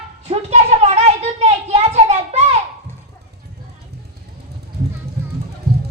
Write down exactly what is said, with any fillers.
ছুটকে এসে বড় ইঁদুর নেই, কি আছে দেখবে?